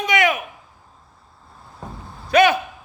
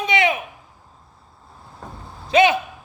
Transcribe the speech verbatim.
뭔가요? 자.